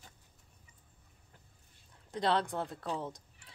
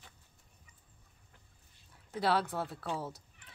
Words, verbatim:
The dogs love it cold.